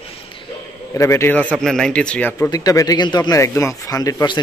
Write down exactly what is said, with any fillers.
এটা ব্যাটারি আছে আপনার নাইনটি থ্রি, আর প্রত্যেকটা ব্যাটারি কিন্তু আপনার একদম হান্ড্রেড পার্সেন্ট